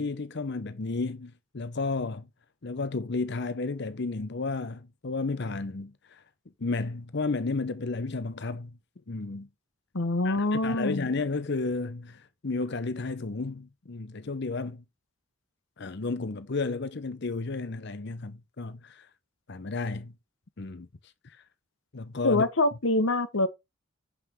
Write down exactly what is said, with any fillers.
ที่ที่เข้ามาแบบนี้ แล้วก็แล้วก็ถูกรีไทร์ไปตั้งแต่ปีหนึ่งเพราะว่าเพราะว่าไม่ผ่านแมทเพราะว่าแมทนี่มันจะเป็นรายวิชาบังคับ อืมอ๋อถ้าไม่ผ่านรายวิชาเนี่ยก็คือมีโอกาสรีไทร์สูง อืมแต่โชคดีว่าอ่ารวมกลุ่มกับเพื่อนแล้วก็ช่วยกันติวช่วยกันอะไรอย่างเงี้ยครับ ก็ผ่านมาได้ อืม แล้วก็ถือว่าโชคดีมากเลย